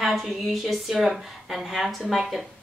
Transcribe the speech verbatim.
how to use your serum and how to make it